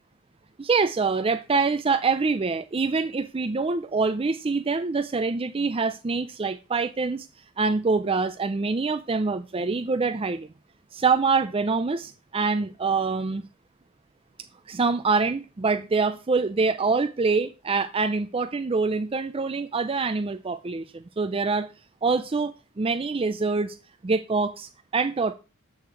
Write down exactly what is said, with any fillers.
Yes, uh, reptiles are everywhere. Even if we don't always see them, the Serengeti has snakes like pythons and cobras, and many of them are very good at hiding. Some are venomous, and um, some aren't, but they are full. They all play a, an important role in controlling other animal populations. So there are also many lizards, geckos, and tortoises